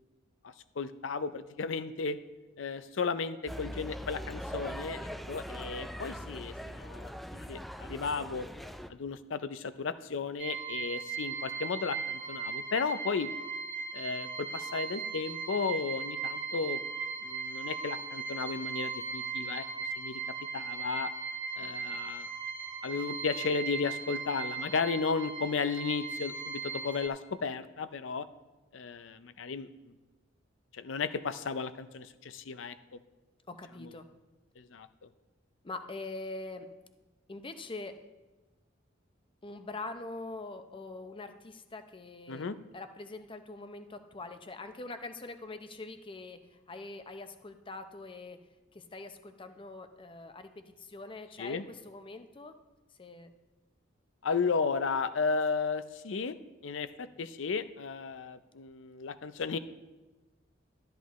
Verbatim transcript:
Ascoltavo praticamente, ehm, solamente quel gene quella canzone, ecco, e poi sì, sì, arrivavo ad uno stato di saturazione e sì, in qualche modo l'accantonavo. Però poi, ehm, col passare del tempo ogni tanto, mhmm, non è che l'accantonavo in maniera definitiva, ecco, se mi ricapitava, ehm, avevo piacere di riascoltarla, magari non come all'inizio, subito dopo averla scoperta, però, ehm, magari, mhmm, cioè non è che passavo alla canzone successiva, ecco, Ho diciamo. capito. Esatto. Ma, ehm, invece un brano o un artista che Mh-mh. rappresenta il tuo momento attuale, cioè anche una canzone come dicevi che hai hai ascoltato e che stai ascoltando, ehm, a ripetizione, c'è in Sì. questo momento? Se Allora, ehm, sì, in effetti sì, ehm, mhmm, la canzone